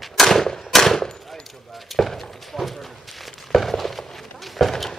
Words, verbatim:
Now you come back.